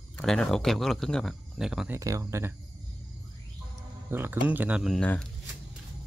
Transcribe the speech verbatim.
Ở đây nó đổ keo rất là cứng các bạn. Đây các bạn thấy keo đây nè, rất là cứng, cho nên mình